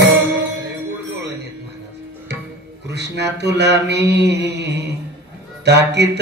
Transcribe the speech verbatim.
कृष्णा तुला मी ताकीत